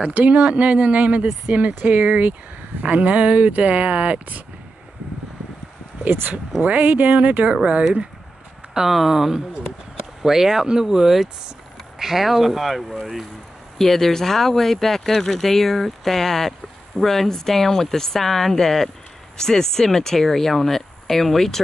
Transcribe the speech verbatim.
I do not know the name of the cemetery. I know that it's way down a dirt road, um, way out in the woods. How? There's a highway. Yeah, there's a highway back over there that runs down with the sign that says cemetery on it, and we